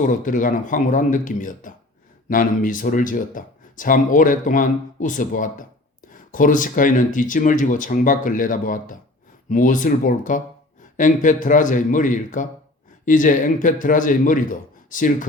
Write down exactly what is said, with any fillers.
속으로 들어가는 황홀한 느낌이었다. 나는 미소를 지었다. 참 오랫동안 웃어보았다. 코르시카인은 뒷짐을 지고 창밖을 내다보았다. 무엇을 볼까? 앵페트라제의 머리일까? 이제 앵페트라제의 머리도 실크